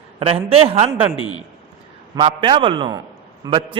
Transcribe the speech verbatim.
ਰਹਿੰਦੇ ਹਨ ਡੰਡੀ। ਮਾਪਿਆਂ ਵੱਲੋਂ ਬੱਚਿਆਂ